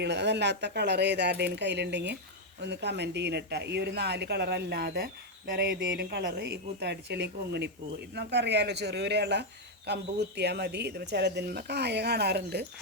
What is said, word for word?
അതല്ലാത്ത കളർ ഏതാരുടെയും കയ്യിലുണ്ടെങ്കിൽ ഒന്ന് കമൻറ്റ് ചെയ്യണട്ടാ. ഈ ഒരു നാല് കളറല്ലാതെ വേറെ ഏതെങ്കിലും കളറ് ഈ കൂത്താടിച്ചെളി കൊങ്ങിണിപ്പൂവ് ഇത് നമുക്കറിയാമല്ലോ. ചെറിയൊരു ഇള കമ്പ് കുത്തിയാൽ മതി. ഇത് ചിലതിന്മേൽ കായ കാണാറുണ്ട്.